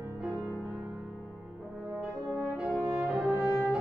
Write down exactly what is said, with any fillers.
(no speech)